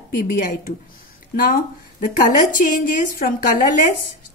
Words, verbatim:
P b I two. Now the color change is from colorless